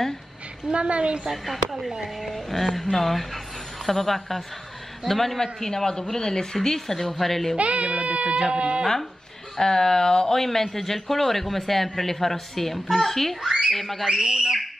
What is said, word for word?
Mamma mi porta con lei. Eh, no, sta papà a casa. Domani mattina vado pure dall'estetista, devo fare le unghie, ve l'ho detto già prima. Uh, ho in mente già il colore, come sempre le farò semplici e magari uno